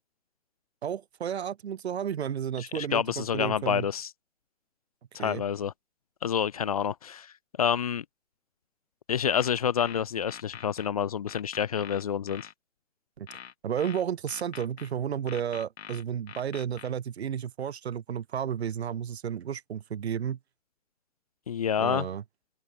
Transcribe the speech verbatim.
auch Feueratem und so haben? Ich meine, diese Ich, ich glaube, Naturelemente es ist sogar kontrollieren mal können. beides, Okay. teilweise. Also, keine Ahnung. Ähm, ich, also ich würde sagen, dass die östlichen quasi nochmal so ein bisschen die stärkere Version sind. Aber irgendwo auch interessant, da würde mich mal wundern, wo der, also wenn beide eine relativ ähnliche Vorstellung von einem Fabelwesen haben, muss es ja einen Ursprung für geben. Ja, Äh,